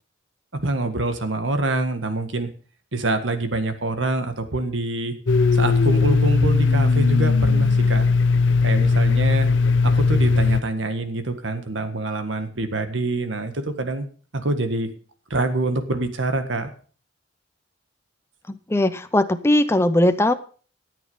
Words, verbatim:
Apa, ngobrol sama orang, entah mungkin di saat lagi banyak orang ataupun di saat kumpul-kumpul di kafe juga pernah sih, Kak. Kayak misalnya aku tuh ditanya-tanyain gitu kan tentang pengalaman pribadi. Nah, itu tuh kadang aku jadi ragu untuk berbicara, Kak. Oke. Wah, tapi kalau boleh tahu